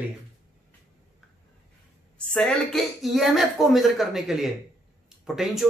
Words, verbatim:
cell के EMF को major करने के लिए पोटेंशियो